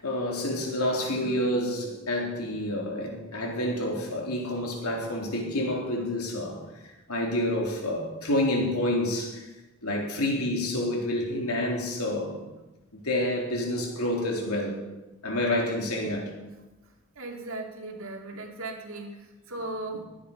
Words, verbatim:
Uh, since the last few years, at the uh, advent of uh, e-commerce platforms, they came up with this uh, idea of uh, throwing in points like freebies, so it will enhance uh, their business growth as well. Am I right in saying that? Exactly, David, exactly. So